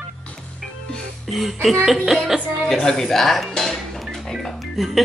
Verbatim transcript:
Can you hug me back? There you go.